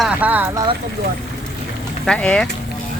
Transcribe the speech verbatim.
ฮ่าฮ่ารอรถตำรวจแต่เอ๋